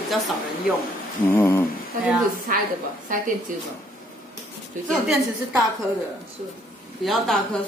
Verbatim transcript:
比较少人用。嗯嗯嗯。它电池是拆的吧？拆电池吧？这种电池是大颗的，是比较大颗。